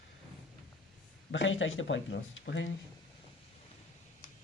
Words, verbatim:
بخیر تایید پایپلاس بخیر